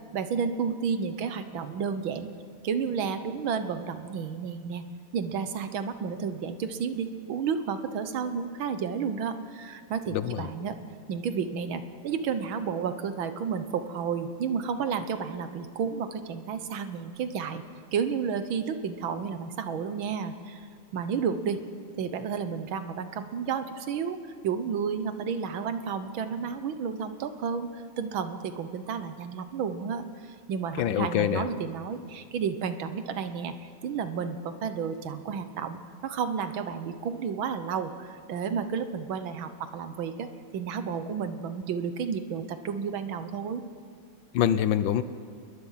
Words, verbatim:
bạn sẽ nên ưu tiên những cái hoạt động đơn giản, kiểu như là đứng lên vận động nhẹ nhàng nè, nhìn ra xa cho mắt mình nó thư giãn chút xíu đi, uống nước vào cái thở sâu cũng khá là dễ luôn đó. Nói thiệt Đúng với rồi. bạn á, những cái việc này nè, nó giúp cho não bộ và cơ thể của mình phục hồi, nhưng mà không có làm cho bạn là bị cuốn vào cái trạng thái sao nhãng kéo dài, kiểu như là khi lướt điện thoại như là mạng xã hội luôn nha. Mà nếu được đi, thì bạn có thể là mình ra ngoài ban công hóng gió chút xíu, duỗi người hoặc là đi lại quanh phòng cho nó máu huyết lưu thông tốt hơn, tinh thần thì cũng tỉnh táo lại nhanh lắm luôn á. Nhưng mà Cái này nói ok lại nói nè. gì thì nói, cái điều quan trọng nhất ở đây nè chính là mình vẫn phải lựa chọn cái hoạt động nó không làm cho bạn bị cuốn đi quá là lâu, để mà cái lúc mình quay lại học hoặc làm việc á thì não bộ của mình vẫn giữ được cái nhịp độ tập trung như ban đầu thôi. Mình thì mình cũng